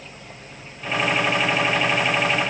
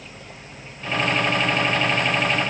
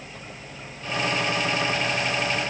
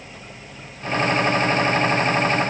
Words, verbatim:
(no speech)